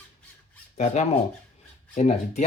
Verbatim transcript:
Karamo. Ena,